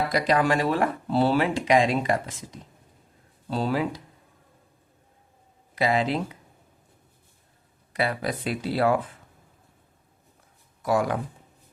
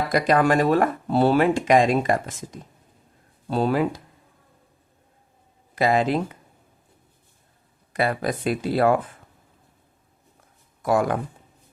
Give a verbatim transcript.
आपका क्या मैंने बोला, moment carrying capacity, moment carrying capacity of column.